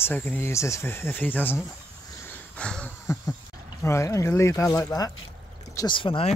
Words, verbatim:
So going to use this if, if he doesn't. Right, I'm going to leave that like that, just for now.